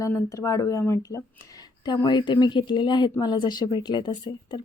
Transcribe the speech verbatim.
नंतर वाढवूया म्हटलं, त्यामुळे इथे मी घेतलेले आहेत मला जसे भेटले तसे. तर